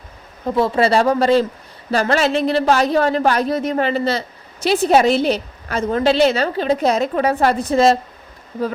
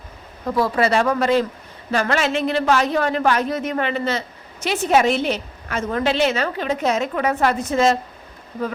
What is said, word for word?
അപ്പോൾ പ്രതാപൻ പറയും, നമ്മൾ അല്ലെങ്കിലും ഭാഗ്യവാനും ഭാഗ്യവതിയുമാണെന്ന് ചേച്ചിക്ക് അറിയില്ലേ, അതുകൊണ്ടല്ലേ നമുക്ക് ഇവിടെ കയറിക്കൂടാൻ സാധിച്ചത്. അപ്പോൾ